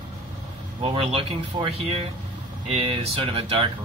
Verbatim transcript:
What we're looking for here is sort of a dark